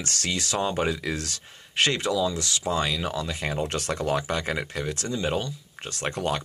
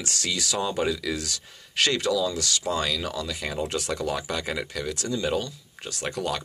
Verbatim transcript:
seesaw, but it is shaped along the spine on the handle, just like a lockback, and it pivots in the middle, just like a lockback.